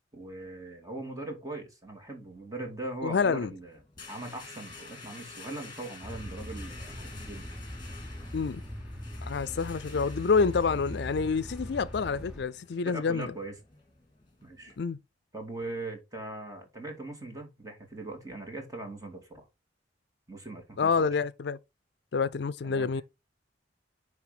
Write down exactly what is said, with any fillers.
وهو مدرب كويس، انا بحبه المدرب ده، هو يعتبر وهالاند. اللي عمل احسن انتقالات مع ميسي. وهالاند طبعا، هالاند راجل خطير جدا. امم الصراحه بشجعه دي بروين طبعا، يعني السيتي فيه ابطال على فكره، السيتي فيه ناس الفرقه كلها جامده. كويسه. ماشي. امم طب وانت تابعت الموسم ده اللي احنا فيه دلوقتي؟ انا رجعت اتابع الموسم ده بصراحه، موسم اه ده ألفين وخمسة وعشرين. رجعت تابعت تابعت الموسم ده تمام. جميل.